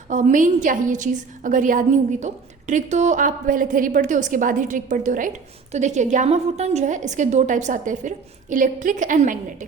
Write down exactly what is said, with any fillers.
Main क्या है ये चीज़ अगर याद नहीं होगी तो। ट्रिक तो आप पहले थ्योरी पढ़ते हो उसके बाद ही ट्रिक पढ़ते हो, राइट। तो देखिए गामा फोटॉन जो है इसके दो टाइप्स आते हैं फिर, इलेक्ट्रिक एंड मैग्नेटिक।